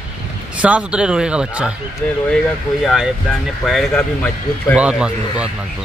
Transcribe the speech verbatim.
साफ सुथरे रोए का बच्चा है, सुथरे रोए का, कोई आए प्लान ने, पैर का भी मजबूत, बहुत मजबूत, बहुत मजबूत।